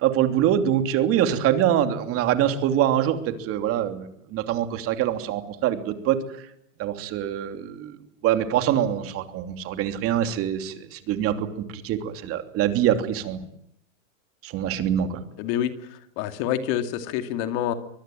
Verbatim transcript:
pas pour le boulot, donc heu, oui, ça serait bien, on aimerait bien se revoir un jour, peut-être, heu, voilà, heu, notamment au Costa Rica, là, on s'est rencontrés avec d'autres potes, d'avoir ce voilà, mais pour l'instant, non, on s'or on s'organise rien et c'est c'est c'est devenu un peu compliqué, quoi. C'est la la vie a pris son son acheminement, quoi. Eh beh, oui. Bah, c'est vrai que ça serait finalement